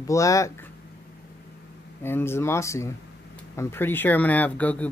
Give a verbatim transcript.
Black, and Zamasu. I'm pretty sure I'm going to have Goku